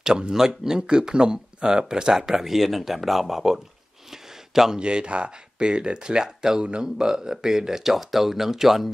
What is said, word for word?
ចំណុចហ្នឹងគឺភ្នំប្រាសាទព្រះវិហារហ្នឹងតែម្ដងបងប្អូនចង់និយាយថាពេលដែលធ្លាក់ទៅហ្នឹងបើពេលដែលចុះទៅហ្នឹងជន់